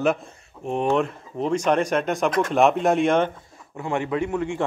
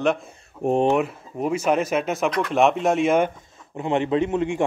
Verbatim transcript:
और वो भी सारे सेट हैं, सबको खिला पिला लिया और हमारी बड़ी मुर्गी का